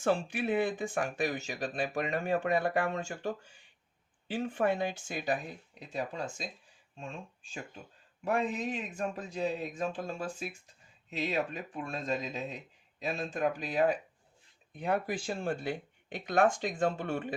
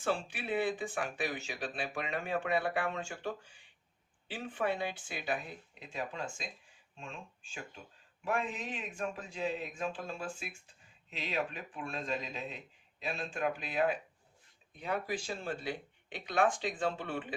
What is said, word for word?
संपतील हे ते सांगता येऊ शकत नाही. परिणामी आपण याला काय म्हणू शकतो, इनफायनाइट सेट आहे येथे आपण असे म्हणू शकतो. बा हेही एक्झाम्पल जे आहे एक्झाम्पल नंबर सिक्स हेही आपले पूर्ण झालेले आहे. यानंतर आपले या ह्या क्वेश्चन मधले एक लास्ट एक्झाम्पल उरले